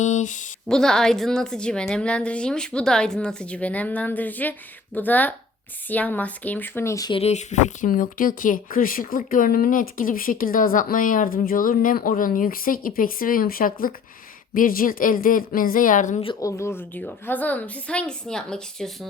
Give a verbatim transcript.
Bu da aydınlatıcı ve nemlendiriciymiş. Bu da aydınlatıcı ve nemlendirici. Bu da siyah maskeymiş. Bu ne işe yarıyor hiçbir fikrim yok. Diyor ki kırışıklık görünümünü etkili bir şekilde azaltmaya yardımcı olur. Nem oranı yüksek, ipeksi ve yumuşaklık bir cilt elde etmenize yardımcı olur diyor. Hazal Hanım, siz hangisini yapmak istiyorsunuz?